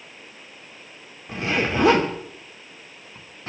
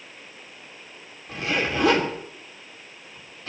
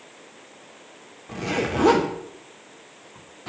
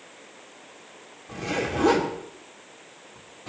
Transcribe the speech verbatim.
(no speech)